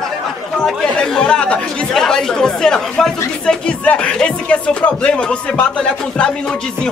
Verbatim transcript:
Aqui é decorada, esquenta aí torceira, faz o que você quiser. Esse que é seu problema, você batalha contra mim no desenho.